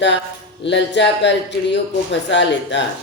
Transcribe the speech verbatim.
ललचा कर चिड़ियों को फंसा लेता।